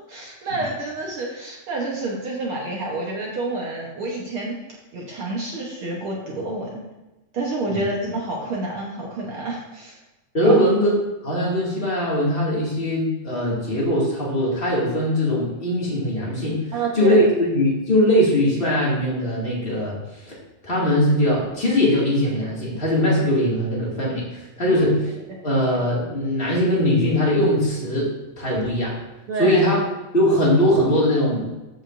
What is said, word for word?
那真的是，那真是真是蛮厉害。我觉得中文，我以前有尝试学过德文，但是我觉得真的好困难啊，好困难啊。德文跟好像跟西班牙文它的一些呃结构是差不多的，它有分这种阴性和阳性，啊，就类对，似于就类似于西班牙里面的那个，他们是叫其实也叫阴性和阳性，它是 masculine 和那个 feminine，它就是对对对呃男性跟女性它的用词它也不一样，所以对。它有很多很多的那种